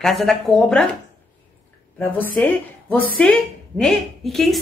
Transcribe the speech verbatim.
Casa da Cobra, para você, você, né? E quem